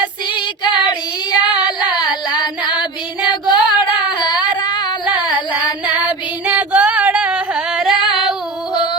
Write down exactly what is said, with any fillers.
सीकड़िया लाला नबीन गोड़ा हरा लाला नबीन गोड़ा हरा